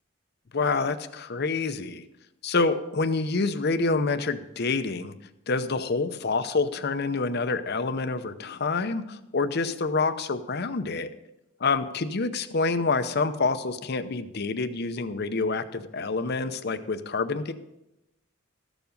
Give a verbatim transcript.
Wow, that's crazy. So, when you use radiometric dating, does the whole fossil turn into another element over time or just the rocks around it? Um, could you explain why some fossils can't be dated using radioactive elements like with carbon dating?